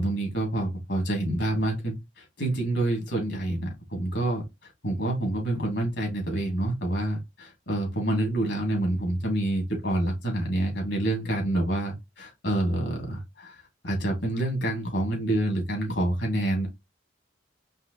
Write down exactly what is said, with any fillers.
ตรงนี้ก็พอพอจะเห็นภาพมากขึ้น จริง ๆ โดยส่วนใหญ่น่ะ ผมก็ ผมก็ ผมก็เป็นคนมั่นใจในตัวเองเนาะ แต่ว่า เอ่อ พอมานึกดูแล้วเนี่ย เหมือนผมจะมีจุดอ่อนลักษณะเนี้ยครับ ในเรื่องการแบบว่า เอ่อ อาจจะเป็นเรื่องการขอเงินเดือน หรือการขอคะแนน